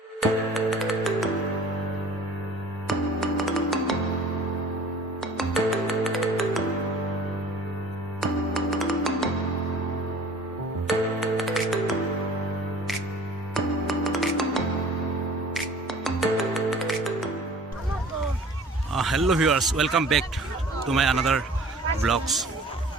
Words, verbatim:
Hello viewers, welcome back to my another vlogs.